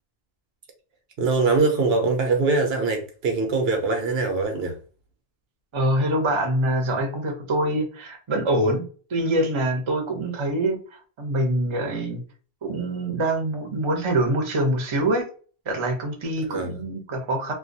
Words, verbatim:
Lâu lắm rồi không gặp ông bạn, không biết là dạo này tình hình công việc của bạn thế nào các bạn nhỉ? Ờ, hello bạn, à, dạo này công việc của tôi vẫn ổn. Tuy nhiên là tôi cũng thấy mình ấy, cũng đang muốn, muốn thay đổi môi trường một xíu ấy. Đợt này công ty Ờ, cũng gặp khó khăn.